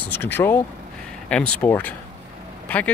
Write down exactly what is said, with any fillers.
Control, M Sport package.